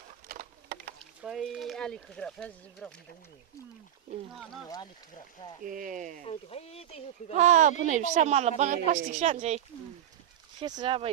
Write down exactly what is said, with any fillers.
बै आलि खोग्राफ्रा जि बुरजा हमदों आलि खोग्राफ्रा ए आं दहाय दै होफैबाय हा फोनाय फिसा मालाबा प्लास्टिक जानोसै सेस जाबाय